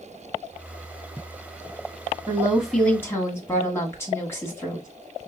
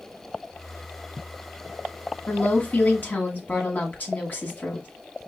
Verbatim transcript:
Her low, feeling tones brought a lump to Noakes's throat.